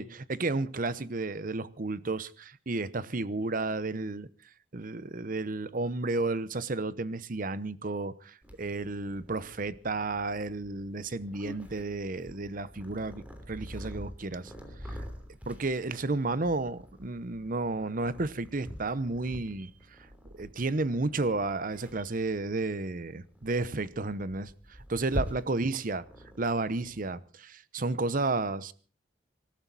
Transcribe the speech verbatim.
Es que es un clásico de, de los cultos y de esta figura del, del hombre o el sacerdote mesiánico, el profeta, el descendiente de, de la figura religiosa que vos quieras. Porque el ser humano no, no es perfecto y está muy... tiende mucho a, a esa clase de, de efectos, ¿entendés? Entonces la, la codicia, la avaricia, son cosas